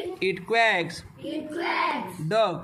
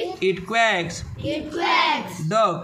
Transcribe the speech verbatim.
It quacks. It quacks. Duck.